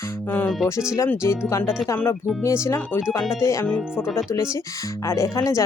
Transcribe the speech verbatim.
বসেছিলাম, যে দোকানটা থেকে আমরা ভোগ নিয়েছিলাম ওই দোকানটাতেই আমি ফটোটা তুলেছি। আর এখানে